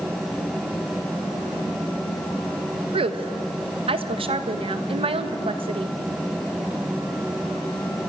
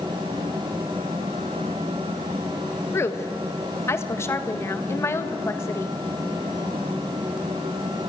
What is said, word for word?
Ruth, I spoke sharply now, in my own perplexity.